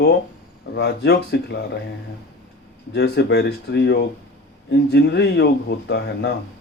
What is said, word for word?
वो राजयोग सिखला रहे हैं। जैसे बैरिस्ट्री योग, इंजीनियरिंग योग होता है ना,